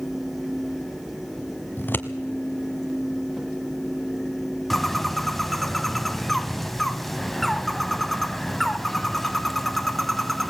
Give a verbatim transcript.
(no speech)